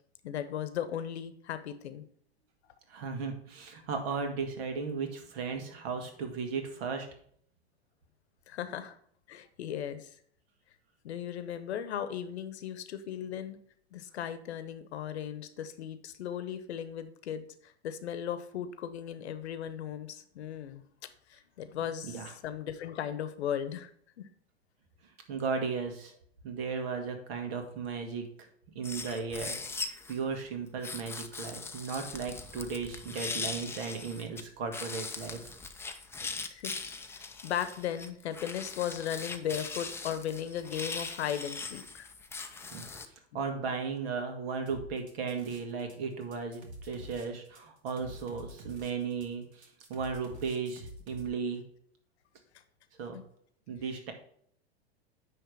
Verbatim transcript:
That was the only happy thing. Or deciding which friend's house to visit first. Yes. Do you remember how evenings used to feel then? The sky turning orange, the sleet slowly filling with kids, the smell of food cooking in everyone's homes. Mm. That was Yeah, some different kind of world. God, yes, there was a kind of magic in the air. Pure, simple magic life. Not like today's deadlines and emails, corporate life. Back then, happiness was running barefoot or winning a game of hide and seek. Or buying a one rupee candy like it was treasures. Also, many one rupees, imli. So, this time.